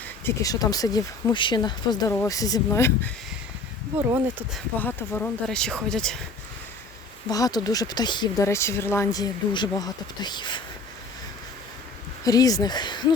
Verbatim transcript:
Тільки що там сидів мужчина, поздоровався зі мною. Ворони тут, багато ворон, до речі, ходять. Багато дуже птахів, до речі, в Ірландії. Дуже багато птахів. Різних. Ну,